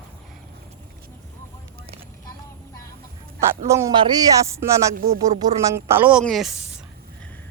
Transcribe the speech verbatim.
Tatlong Marias na nagbuburbur ng talongis.